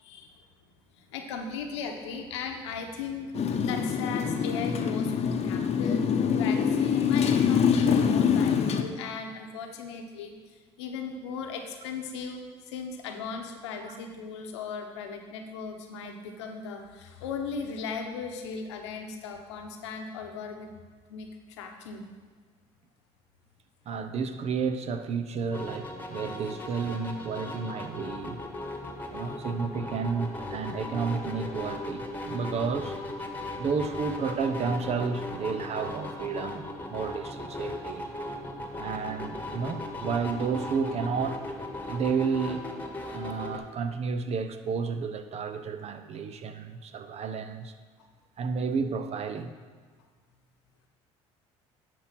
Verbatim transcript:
I completely agree, and I think that as A I grows more capable, privacy might become even more valuable and unfortunately even more expensive since advanced privacy tools or private networks might become the only reliable shield against the constant algorithmic tracking. Uh, this creates a future like where digital inequality might be you know significant and economic inequality because those who protect themselves they'll have more freedom, more digital safety, and you know while those who cannot they will uh, continuously exposed to the targeted manipulation, surveillance, and maybe profiling.